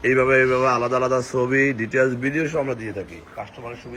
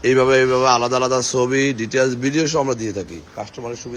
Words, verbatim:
এইভাবে এইভাবে আলাদা আলাদা ছবি ডিটেলস ভিডিও সব আমরা দিয়ে থাকি কাস্টমারের সুবিধা